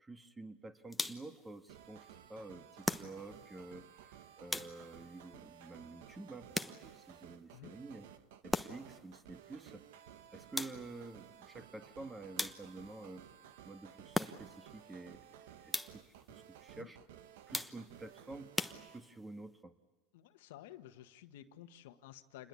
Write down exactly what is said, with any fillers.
plus une plateforme qu'une autre, aussi bon, je sais pas, euh, TikTok, euh, euh, même YouTube, hein, parce que c'est aussi des séries, Netflix ou Disney plus. Est-ce que euh, chaque plateforme a véritablement euh, un mode de fonctionnement spécifique et, et ce, que tu, ce que tu cherches plus sur une plateforme que sur une autre? Ouais, ça arrive. Je suis des comptes sur Instagram.